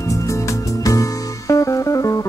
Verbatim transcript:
(no speech)